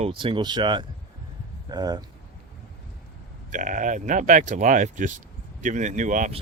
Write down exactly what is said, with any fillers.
Single shot. Uh, uh, not back to life, just giving it new options.